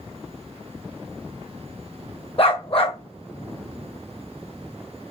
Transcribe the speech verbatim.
(no speech)